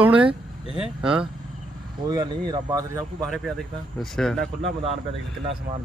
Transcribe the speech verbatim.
ਹੁਣ ਇਹ ਹਾਂ ਕੋਈ ਗੱਲ ਨਹੀਂ ਰੱਬ ਆਸਰੇ ਸਭ ਕੁਝ ਬਾਹਰੇ ਪਿਆ ਦੇਖਦਾ ਅੱਛਾ ਕਿੰਨਾ ਖੁੱਲਾ ਮੈਦਾਨ ਪਿਆ ਦੇਖ ਕਿੰਨਾ ਸਮਾਨ